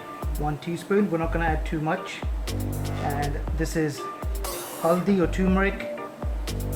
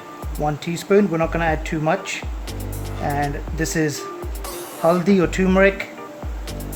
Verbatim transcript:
one teaspoon. We're not going to add too much. And this is haldi or turmeric,